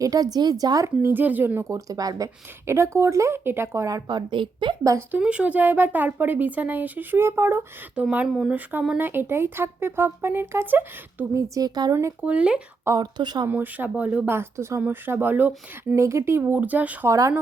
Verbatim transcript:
এটা যে যার নিজের জন্য করতে পারবে। এটা করলে এটা করার পর দেখবে বাস তুমি সোজা এবার তারপরে বিছানায় এসে শুয়ে পড়ো। তোমার মনস্কামনা এটাই থাকবে ভগবানের কাছে, তুমি যে কারণে করলে, অর্থ সমস্যা বলো, বাস্তু সমস্যা বলো, নেগেটিভ ঊর্জা সরানো